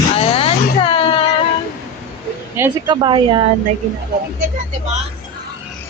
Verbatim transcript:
Ayan ka. Yan si kabayan. May ginagawa.